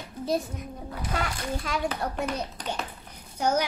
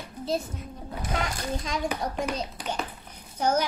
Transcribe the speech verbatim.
this pack, we haven't opened it yet. So let's